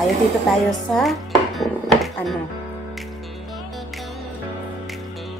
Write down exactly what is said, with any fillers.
Ay, dito tayo sa ano